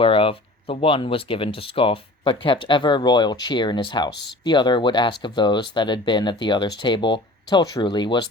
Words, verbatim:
whereof the one was given to scoff, but kept ever royal cheer in his house. The other would ask of those that had been at the other's table, tell truly was